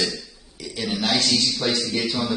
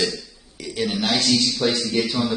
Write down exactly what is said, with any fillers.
in a nice, easy place to get to on the